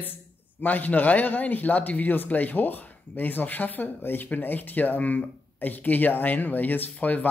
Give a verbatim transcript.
Jetzt mache ich eine Reihe rein, ich lade die Videos gleich hoch, wenn ich es noch schaffe, weil ich bin echt hier am, ich gehe hier ein, weil hier ist voll warm.